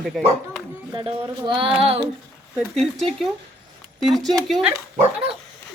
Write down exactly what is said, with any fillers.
തിരിച്ചേക്കോ തിരിച്ചേക്കോ